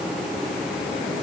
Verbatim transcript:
(no speech)